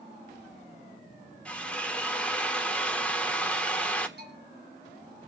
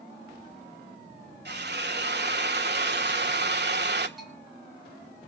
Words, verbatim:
(no speech)